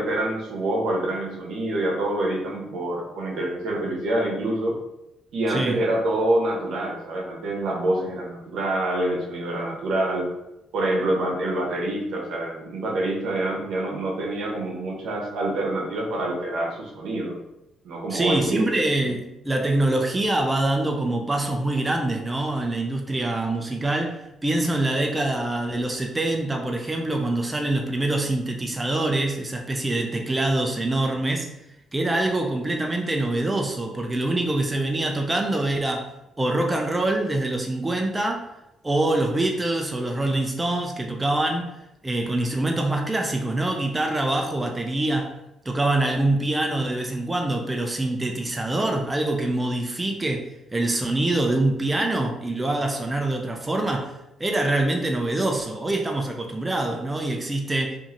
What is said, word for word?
alteran su voz o alteran el sonido, ya todo lo editan por, con inteligencia artificial incluso. Y antes Sí, era todo natural, ¿sabes? Antes las voces eran naturales, el sonido era natural. Por ejemplo, el, ba- el baterista, o sea, un baterista ya, ya no, no tenía como muchas alternativas para alterar su sonido, no como hoy sí, en día. siempre la tecnología va dando como pasos muy grandes, ¿no? En la industria musical. Pienso en la década de los setenta, por ejemplo, cuando salen los primeros sintetizadores, esa especie de teclados enormes, que era algo completamente novedoso, porque lo único que se venía tocando era o rock and roll desde los cincuenta, o los Beatles o los Rolling Stones, que tocaban eh, con instrumentos más clásicos, ¿no? Guitarra, bajo, batería. Tocaban algún piano de vez en cuando, pero sintetizador, algo que modifique el sonido de un piano y lo haga sonar de otra forma, era realmente novedoso. Hoy estamos acostumbrados, ¿no? Y existe